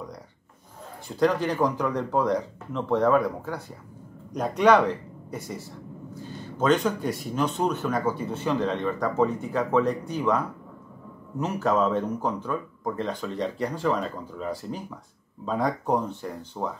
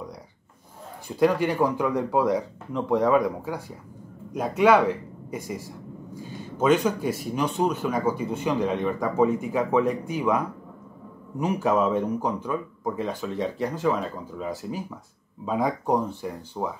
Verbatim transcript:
poder. Si usted no tiene control del poder, no puede haber democracia. La clave es esa. Por eso es que si no surge una constitución de la libertad política colectiva, nunca va a haber un control, porque las oligarquías no se van a controlar a sí mismas, van a consensuar.